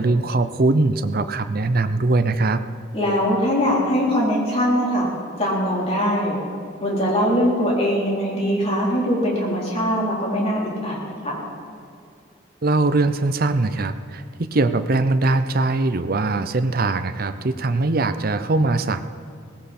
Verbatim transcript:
ลืมขอบคุณสำหรับคำแนะนำด้วยนะครับ แล้วถ้าอยากให้คอนเน็กชันนะคะจำเราได้คุณจะเล่าเรื่องตัวเองยังไงดีคะให้ดูเป็นธรรมชาติแล้วก็ไม่น่าอึดอัดนะคะเล่าเรื่องสั้นๆนะครับที่เกี่ยวกับแรงบันดาลใจหรือว่าเส้นทางนะครับที่ทำให้อยากจะเข้ามาสัก